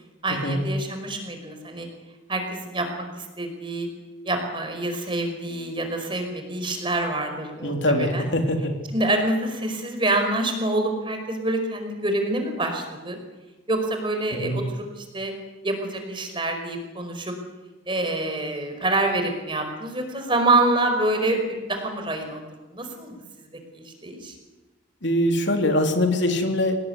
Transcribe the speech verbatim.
Hı Aynı hı. evde yaşamış mıydınız? Hani, herkesin yapmak istediği, yapmayı sevdiği ya da sevmediği işler vardır Imm, tabii. muhtemelen. Şimdi aranızda sessiz bir anlaşma olup herkes, böyle, kendi görevine mi başladı? Yoksa, böyle, Hı eee, hı. oturup, işte, yapılacak işler deyip konuşup, eee, karar verip mi yaptınız? Yoksa zamanla, böyle, bir daha mı rayına oturdu? Nasıldı sizdeki işleyiş? İii, şöyle, aslında biz eşimle